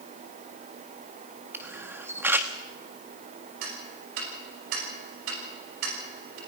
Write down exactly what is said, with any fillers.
(no speech)